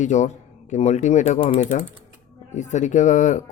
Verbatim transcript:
चीज़ और कि मल्टीमीटर को हमेशा इस तरीके का